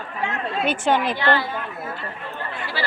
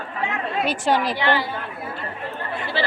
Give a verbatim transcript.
Which one itu?